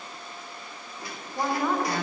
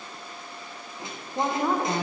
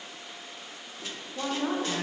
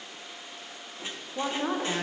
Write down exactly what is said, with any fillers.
Why not, Adam?